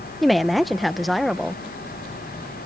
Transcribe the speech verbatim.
You may imagine how desirable.